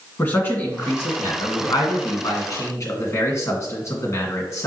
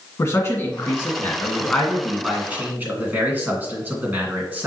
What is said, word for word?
For such an increase of matter would either be by a change of the very substance of the matter itself, * See Chapter XXXII.